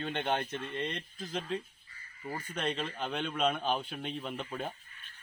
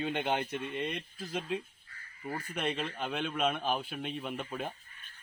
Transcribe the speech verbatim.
ിന്റെ കാഴ്ചത് A to Z fruits തൈകൾ available ആണ്. ആവശ്യമുണ്ടെങ്കിൽ ബന്ധപ്പെടുക.